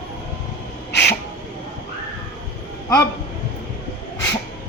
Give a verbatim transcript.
अब